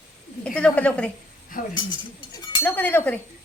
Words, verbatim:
इथे लवकर लवकर लवकर लवकर